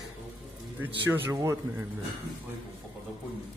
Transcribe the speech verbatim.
Ты чё, животное, блядь?